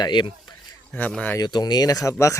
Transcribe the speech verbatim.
จ่าเอ็มนะครับมาอยู่ตรงนี้นะครับว่า